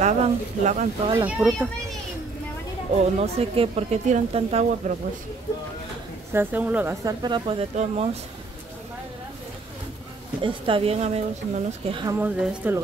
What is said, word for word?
lavan, lavan todas las frutas. O no sé qué, por qué tiran tanta agua, pero pues se hace un lodazal, pero pues de todos modos está bien, amigos, no nos quejamos de este lugar.